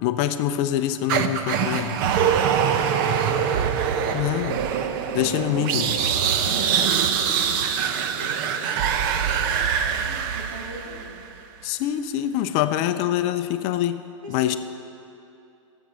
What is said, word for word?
O meu pai costuma fazer isso quando nós vamos para a praia. Não, deixa no mínimo. Sim, sim, vamos para a praia, a caldeirada fica ali. Vai